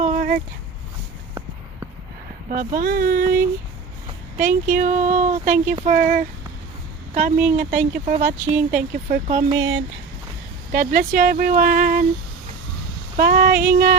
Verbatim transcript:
Bye-bye. Thank you. Thank you for coming. Thank you for watching. Thank you for comment. God bless you everyone. Bye. Ingat.